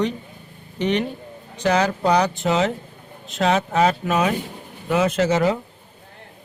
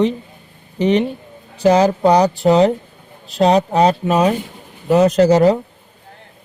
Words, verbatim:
দুই তিন চার পাঁচ ছয় সাত আট নয় দশ এগারো